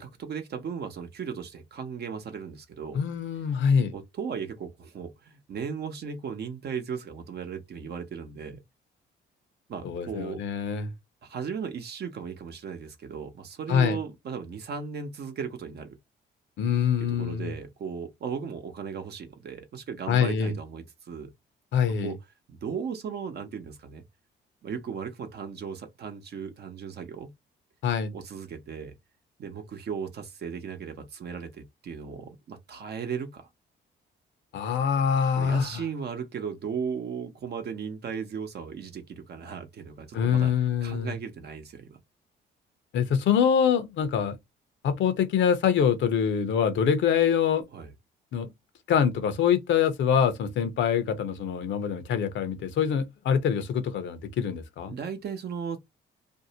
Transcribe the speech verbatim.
獲得できた分はその給料として還元はされるんですけど、うーん、はい。こうとはいえ結構こう、念押しにこう忍耐強さが求められるっていうふうに言われてるんで、まあ、そうですよこう、ね。初めのいっしゅうかんはいいかもしれないですけど、まあ、それはい。を、まあ、多分に、さんねん続けることになるうーっていうところん。で、こう、まあ、僕もお金が欲しいので、まあ、しっかり頑張りたいとはい。は思いつつ、まあ、こはい。う、どうその、なんていうんですかね、まあ、よくも悪くも単純さ単純単純作業はい。を続けて、で、目標を達成できなければ詰められてっていうのを、まあ、耐えれるか。まあ、野ああ、心はあるけど、どこまで忍耐強さを維持できるかなっていうのが、ちょっうーとまだ考えん。きれてないんですよ、今。えっと、その、なんか、アポ的な作業を取るのはどれくらいのはい。の期間とか、そういったやつは、その先輩方のその今までのキャリアから見て、そういうのある程度予測とかではできるんですか？大体その